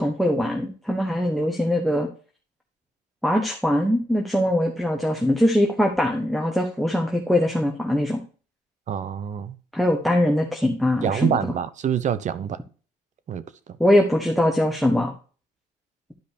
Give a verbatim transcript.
很会玩，他们还很流行那个划船，那中文我也不知道叫什么，就是一块板，然后在湖上可以跪在上面划那种。哦，还有单人的艇啊，桨板吧，是不是叫桨板？我也不知道，我也不知道叫什么。